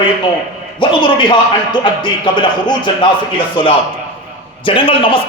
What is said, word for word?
പറയുന്നു, ജനങ്ങൾ നമസ്കാരം